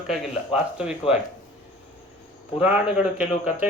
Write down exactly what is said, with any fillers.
ಬೇಕಾಗಿಲ್ಲ. ವಾಸ್ತವಿಕವಾಗಿ ಪುರಾಣಗಳು ಕೆಲವು ಕಥೆ